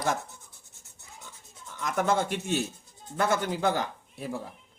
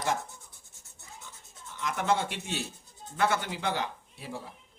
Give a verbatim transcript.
आता बघा किती आहे, बघा तुम्ही बघा, हे बघा